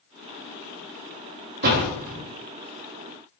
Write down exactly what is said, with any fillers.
(no speech)